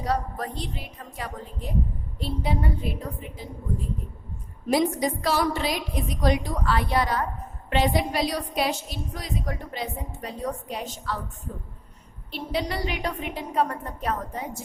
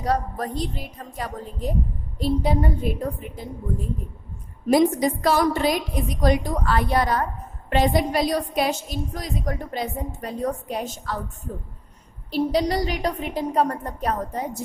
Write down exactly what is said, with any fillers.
वही रेट हम क्या बोलेंगे, इंटरनल रेट ऑफ रिटर्न बोलेंगे. Means discount rate is equal to I R are, present value of cash inflow is equal to present value of cash outflow. Internal rate of return का मतलब क्या होता है,